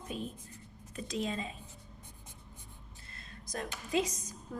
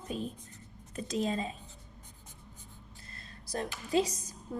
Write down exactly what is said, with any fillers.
copy the D N A. So this